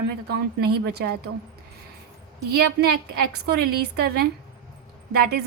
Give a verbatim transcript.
में अकाउंट नहीं बचा है तो ये अपने एक्स को रिलीज़ कर रहे हैं, दैट इज़